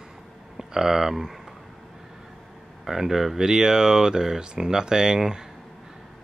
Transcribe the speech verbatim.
Um, under video, there's nothing.